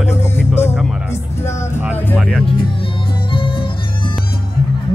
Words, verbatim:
un poquito de cámara al mariachi.